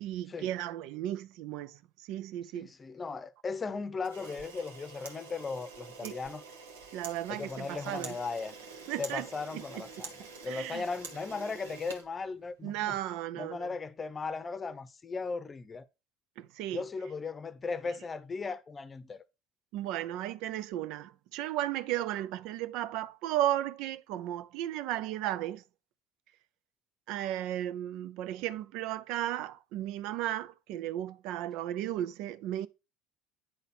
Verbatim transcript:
Y sí. Queda buenísimo eso. Sí, sí, sí, sí. sí. No, ese es un plato que es de los dioses. Realmente los, los italianos. La verdad que, que se pasaron. Se pasaron con la lasaña. La lasaña no hay, no hay manera que te quede mal. No, no, no. No hay manera que esté mal. Es una cosa demasiado rica. Sí. Yo sí lo podría comer tres veces al día, un año entero. Bueno, ahí tenés una. Yo igual me quedo con el pastel de papa porque como tiene variedades, eh, por ejemplo acá mi mamá, que le gusta lo agridulce, me